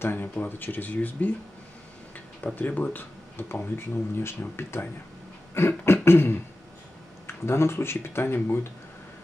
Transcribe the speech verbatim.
Питание платы через ю эс би потребует дополнительного внешнего питания. В данном случае питание будет